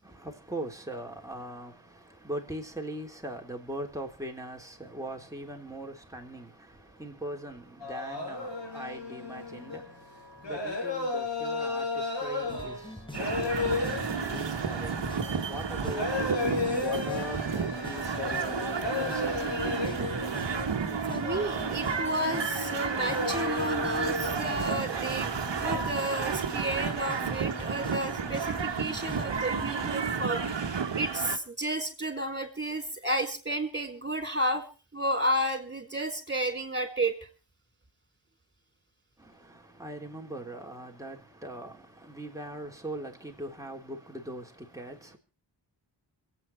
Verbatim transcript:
Of course, uh, uh, Botticelli's uh, The Birth of Venus was even more stunning in person than uh, I imagined. The detail, the pure artistry is breathtaking. What about you? What are movies that impressed Me, it was uh, Machelona's, uh, they put the scale of it, uh, the specification of the human form. It's just nowadays I spent a good half hour just staring at it. I remember uh, that uh, we were so lucky to have booked those tickets.